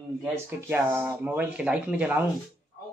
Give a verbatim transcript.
Gas का क्या mobile के लाइट में जलाऊं?